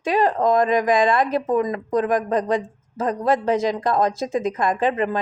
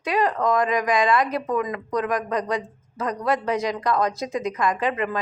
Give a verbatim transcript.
और वैराग्य पूर्ण पूर्वक भगवत भगवत भजन का औचित्य दिखाकर ब्रह्मा